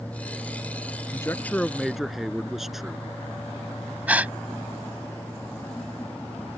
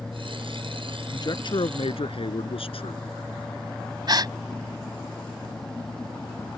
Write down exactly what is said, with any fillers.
The conjecture of Major Hayward was true.